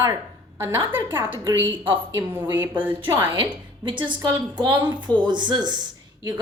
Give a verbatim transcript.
are another category of immovable joint which is called gomphoses.